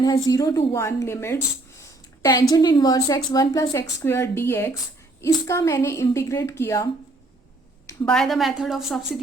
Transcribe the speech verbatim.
has zero to one limits tangent inverse x one plus x square dx, इसका मैंने integrate किया by the method of substitution